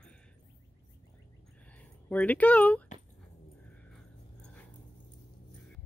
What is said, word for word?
Where'd it go?